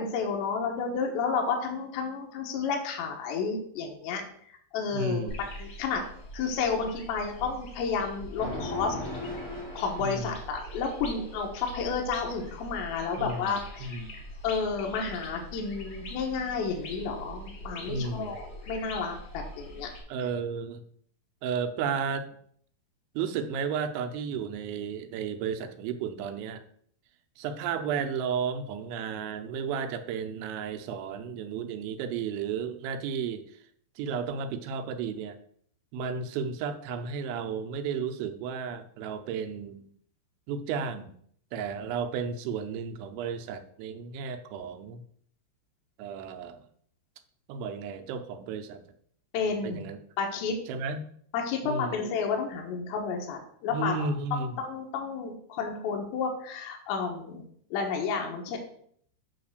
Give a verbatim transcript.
เซลล์เนาะแล้วแล้วเราก็ทั้งทั้งทั้งซื้อแลกขายอย่างเงี้ยเออขนาดคือเซลล์บางทีไปจะต้องพยายามลดคอสของบริษัทอะแล้วคุณเอาซัพพลายเออร์เจ้าอื่นเข้ามาแล้วแบบว่าเออมาหากินง่ายๆอย่างนี้หรอปาไม่ชอบไม่น่ารักแบบอย่างเงี้ยเออเออปลารู้สึกไหมว่าตอนที่อยู่ในในบริษัทของญี่ปุ่นตอนเนี้ยสภาพแวดล้อมของงานไม่ว่าจะเป็นนายสอนอย่างนู้นอย่างนี้ก็ดีหรือหน้าที่ที่เราต้องรับผิดชอบก็ดีเนี่ยมันซึมซับทำให้เราไม่ได้รู้สึกว่าเราเป็นลูกจ้างแต่เราเป็นส่วนหนึ่งของบริษัทในแง่ของเอ่อต้องบอกยังไงเจ้าของบริษัทเป็นเป็นอย่างนั้นปาคิดใช่ไหมปาคิดว่ามาเป็นเซลล์ว่าต้องหาเงินเข้าบริษัทแล้วปาต้องต้องต้องคอนโทรลพวกหลายๆอย่างเช่น